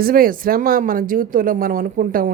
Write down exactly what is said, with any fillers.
నిజమే, శ్రమ మన జీవితంలో మనం అనుకుంటాం